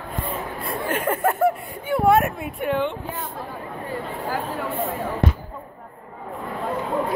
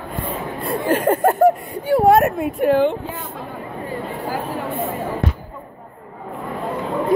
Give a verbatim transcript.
You wanted me to. Yeah, I got it.